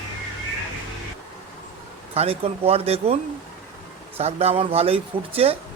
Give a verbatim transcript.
খানিকক্ষণ পর দেখুন শাকটা আমার ভালোই ফুটছে।